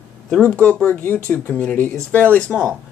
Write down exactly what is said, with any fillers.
The Rube Goldberg YouTube community is fairly small,